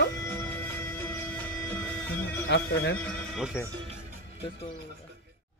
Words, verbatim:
After him. Okay. This will...